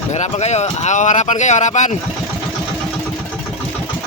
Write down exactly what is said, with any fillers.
Harapan kayo, harapan kayo, harapan.